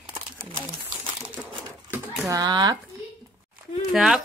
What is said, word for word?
Так. Так.